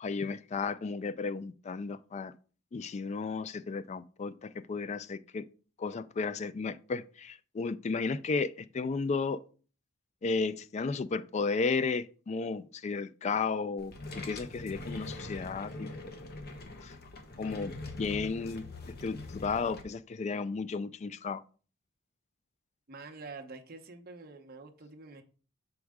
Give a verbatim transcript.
Ahí yo me estaba como que preguntando, Juan, y si uno se teletransporta, ¿qué pudiera hacer? ¿Qué cosas pudiera hacer? Me- Pues, u- ¿te imaginas que este mundo eh, existieran los superpoderes? ¿Cómo sería el caos? ¿Tú piensas que sería como una sociedad tipo, como bien estructurada o piensas que sería mucho, mucho, mucho caos? Man, la verdad es que siempre me, me ha gustado tipo,